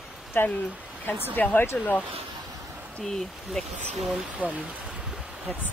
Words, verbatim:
dann kannst du dir heute noch die Lektion von jetzt